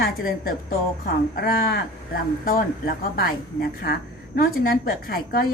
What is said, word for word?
การเจริญเติบโตของรากลำต้นแล้วก็ใบนะคะนอกจากนั้นเปลือกไข่ก็